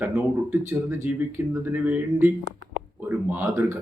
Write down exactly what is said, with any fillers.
തന്നോട് ഒട്ടിച്ചേർന്ന് ജീവിക്കുന്നതിന് വേണ്ടി ഒരു മാതൃക